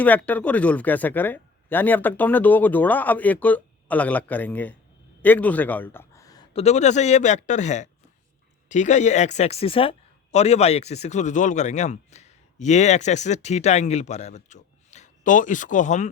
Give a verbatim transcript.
Vector को resolve कैसे करें, यानी अब तक तो हमने दो को जोड़ा, अब एक को अलग अलग करेंगे, एक दूसरे का उल्टा। तो देखो जैसे ये वेक्टर है, ठीक है, ये एक्स एक्सिस है और ये वाई एक्सिस, इसको रिजोल्व करेंगे हम। ये एक्स एक्सिस थीटा एंगल पर है बच्चों, तो इसको हम